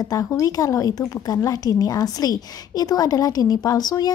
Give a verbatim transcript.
Ketahui kalau itu bukanlah Dini asli, itu adalah Dini palsu yang